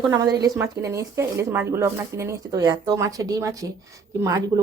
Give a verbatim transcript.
এখন আমাদের ইলিশ মাছ কিনে নিয়ে এসছে, ইলিশ মাছগুলো আপনার কিনে নিয়ে এসছে, তো এত মাছের ডিম আছে কি মাছগুলো